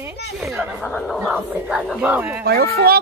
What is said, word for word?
Gente, vai o fogo.